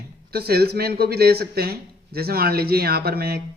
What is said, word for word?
तो सेल्समैन को भी ले सकते हैं। जैसे मान लीजिए यहाँ पर मैं